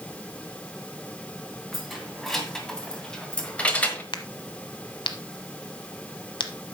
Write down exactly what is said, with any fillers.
(no speech)